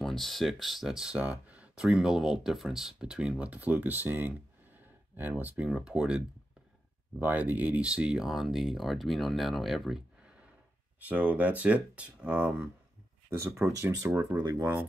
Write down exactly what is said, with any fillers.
one six. That's uh, three millivolt difference between what the Fluke is seeing and what's being reported via the A D C on the Arduino Nano Every. So that's it. Um, this approach seems to work really well.